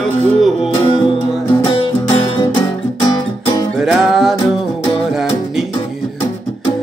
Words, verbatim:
cool, but I know what I need.